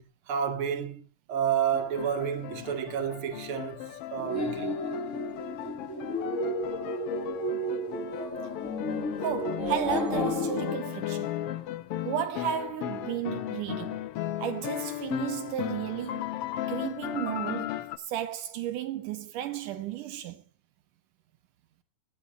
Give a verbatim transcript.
have been uh, devouring historical fiction uh, lately. Oh, I love the historical fiction. What have you been reading? I just finished the really gripping novel set during this French Revolution.